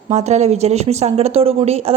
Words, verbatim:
മാത്രമല്ല വിജയലക്ഷ്മി സങ്കടത്തോടു കൂടി അത്